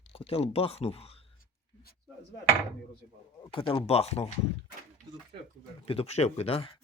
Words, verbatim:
Котел бахнув. Котел бахнув. Під обшивкою, так? Да?